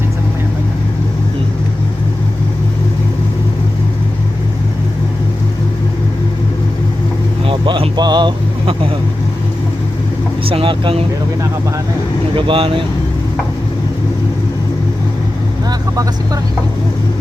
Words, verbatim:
Sa mamaya pa na. Hmm. Haba ang paa. Isang akang. Pero kinakabahan na yun. Nagabahan na yun. Nakakaba kasi parang ito.